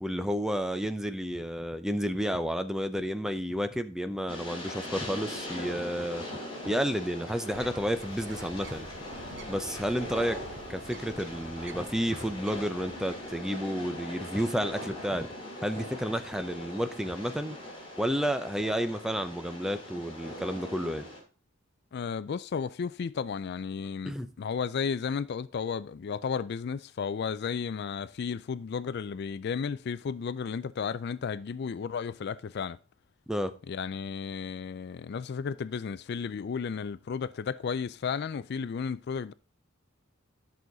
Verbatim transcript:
واللي هو ينزل ي- ينزل بيها، او على قد ما يقدر، يا اما يواكب يا اما لو ما عندوش افكار خالص ي- يقلد. يعني حاسس دي حاجه طبيعيه في البيزنس عامه. بس هل انت رايك كفكره ان يبقى في فود بلوجر وانت تجيبه ويرفيو فعلا الاكل بتاعك، هل دي فكره ناجحه للماركتينج عامه، ولا هي قايمه فعلا على المجاملات والكلام ده كله يعني؟ أه بص، هو فيه وفيه طبعا يعني. هو زي زي ما انت قلت، هو بيعتبر بيزنس. فهو زي ما في الفود بلوجر اللي بيجامل، في الفود بلوجر اللي انت بتبقى عارف ان انت هتجيبه ويقول رأيه في الاكل فعلا. اه. يعني نفس فكرة البيزنس، في اللي بيقول ان البرودكت ده كويس فعلا، وفي اللي بيقول ان البرودكت